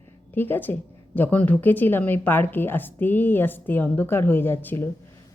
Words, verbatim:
ঠিক আছে। যখন ঢুকেছিলাম এই পার্কে আস্তে আস্তে অন্ধকার হয়ে যাচ্ছিল,